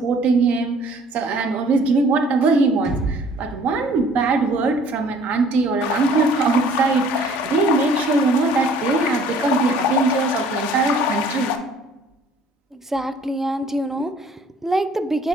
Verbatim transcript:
supporting him, so and always giving whatever he wants. But one bad word from an auntie or an uncle from outside, they make sure you know that they have become the avengers of the entire country. Exactly, and you know, like the biggest